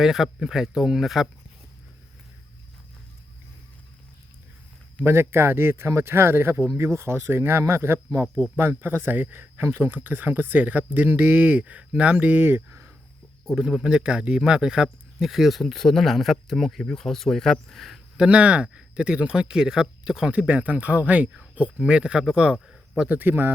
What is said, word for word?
นะครับเป็นไผ่ตรงนะครับบรรยากาศดีธรรมชาติเลยครับผมวิวภูเขาสวยงามมากเลยครับเหมาะปลูกบ้านพักอาศัยทำสวนทำเกษตรครับดินดีน้ำดีอุดมสมบูรณ์บรรยากาศดีมากเลยครับนี่คือโซนด้านหลังนะครับจะมองเห็นวิวเขาสวยครับด้านหน้าจะติดตรงคอนกรีตครับเจ้าของที่แบ่งทางเข้าให้หกเมตรนะครับแล้วก็ปตทที่มา